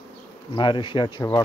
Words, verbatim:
Már is ia ceva